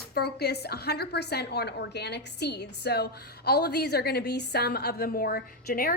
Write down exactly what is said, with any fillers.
focused one hundred percent on organic seeds. So all of these are going to be some of the more generic